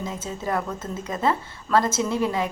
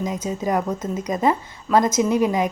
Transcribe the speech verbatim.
వినాయక చవితి రాబోతుంది కదా. మన చిన్ని వినాయక